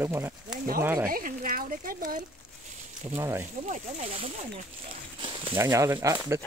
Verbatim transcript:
Đúng rồi đó. Đúng nó rồi. Để hàng rào để kế bên. Đúng nó rồi. Đúng rồi, chỗ này là đúng rồi nè. Nhỏ nhỏ lên á, đứt.